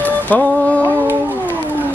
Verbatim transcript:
어